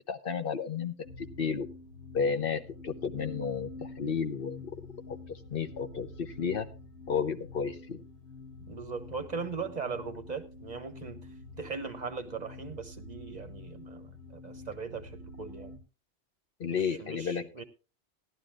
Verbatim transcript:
بتعتمد على ان انت بتديله بيانات وبتطلب منه تحليل او تصنيف او توصيف ليها، هو بيبقى كويس فيه. بالظبط. هو الكلام دلوقتي على الروبوتات ان هي ممكن تحل محل الجراحين، بس دي يعني استبعدها بشكل كلي يعني. ليه؟ خلي بالك